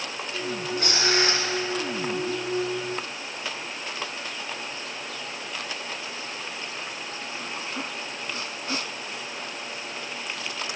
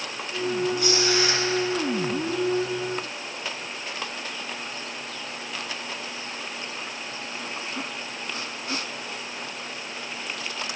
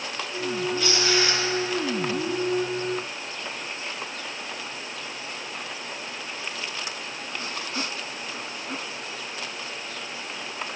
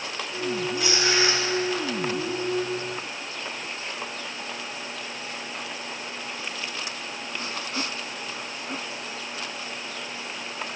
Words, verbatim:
(no speech)